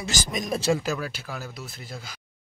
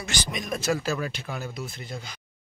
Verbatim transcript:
बिस्मिल्लाह, चलते अपने ठिकाने पे दूसरी जगह।